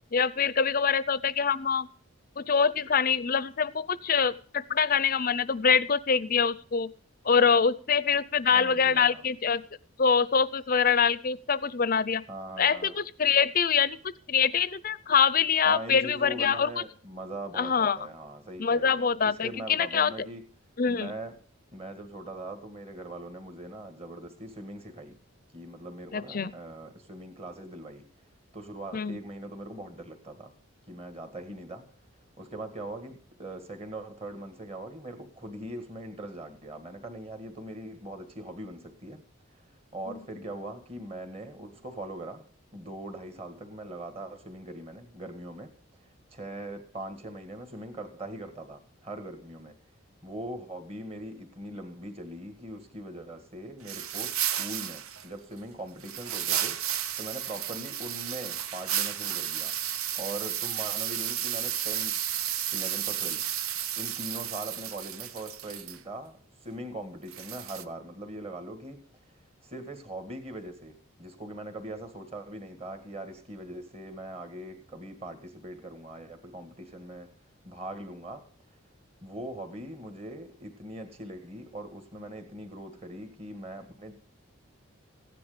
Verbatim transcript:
या फिर कभी कभार ऐसा होता है कि हम अ, कुछ और चीज खाने, मतलब जैसे हमको कुछ अ, चटपटा खाने का मन है तो ब्रेड को सेक दिया उसको, और अ, उससे फिर उसमें दाल वगैरह डाल के अ, सो, सॉस वगैरह डाल के उसका कुछ बना दिया। तो ऐसे हाँ कुछ क्रिएटिव, यानी कुछ क्रिएटिव इन द, खा भी लिया, हाँ, इन पेट भी चीज़ों भर को गया, करने और में कुछ। मज़ा बहुत आता है। हाँ, हाँ सही कह रही मजा हो। बहुत आता है, इससे मैं क्योंकि ना बताता क्या हूँ ना होता कि है। हम्म। मैं मैं जब छोटा था तो मेरे घर वालों ने मुझे ना ज़बरदस्ती स्विमिंग सिखाई, कि मतलब मेरे को ना अच्छा। स्विमिंग क्लासेस दिलवाई। तो शुरुआत के हम्म। एक महीने तो मेरे को बहुत डर लगता था कि मैं जाता ही नहीं था। उसके बाद क्या हुआ कि सेकंड और थर्ड मंथ से क्या हुआ कि मेरे को खुद ही उसमें इंटरेस्ट जाग गया। मैंने कहा नहीं यार, ये तो मेरी बहुत अच्छी हॉबी बन सकती है। और फिर क्या हुआ कि मैंने उसको फॉलो करा। दो ढाई साल तक मैं लगातार स्विमिंग करी मैंने गर्मियों में। छः पाँच छः महीने में स्विमिंग करता ही करता था हर गर्मियों में। वो हॉबी मेरी इतनी लंबी चली कि उसकी वजह से मेरे को स्कूल में जब स्विमिंग कॉम्पिटिशन होते थे तो मैंने प्रॉपरली उनमें पार्ट लेना शुरू कर दिया। और तुम मानोगे नहीं कि मैंने टेंथ इलेवेंथ और ट्वेल्थ इन तीनों साल अपने कॉलेज में फर्स्ट प्राइज़ जीता स्विमिंग कंपटीशन में हर बार। मतलब ये लगा लो कि सिर्फ इस हॉबी की वजह से, जिसको कि मैंने कभी ऐसा सोचा भी नहीं था कि यार इसकी वजह से मैं आगे कभी पार्टिसिपेट करूँगा या कोई कंपटीशन में भाग लूँगा, वो हॉबी मुझे इतनी अच्छी लगी और उसमें मैंने इतनी ग्रोथ करी कि मैं अपने